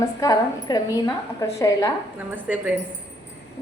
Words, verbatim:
నమస్కారం. ఇక్కడ మీనా, అక్కడ శైల. నమస్తే ఫ్రెండ్స్.